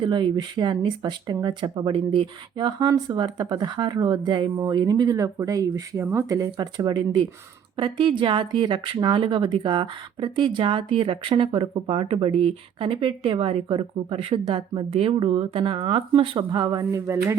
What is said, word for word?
ఇందులో ఈ విషయాన్ని స్పష్టంగా చెప్పబడింది. యోహాను సువార్త పదహారో అధ్యాయము ఎనిమిదిలో కూడా ఈ విషయము తెలియపరచబడింది. ప్రతి జాతి రక్ష నాలుగవదిగా ప్రతి జాతి రక్షణ కొరకు పాటుబడి కనిపెట్టే వారి కొరకు పరిశుద్ధాత్మ దేవుడు తన ఆత్మ స్వభావాన్ని వెల్లడి